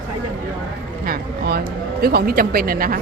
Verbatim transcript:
ขายอย่างเดียวค่ะอ๋อหรือของที่จำเป็นน่ะนะคะ